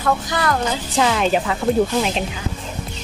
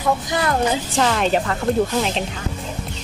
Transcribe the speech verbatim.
คร่าวๆนะใช่เดี๋ยวพาเข้าไปดูข้างในกันค่ะ